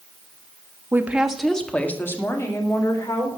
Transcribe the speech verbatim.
We passed his place this morning and wondered how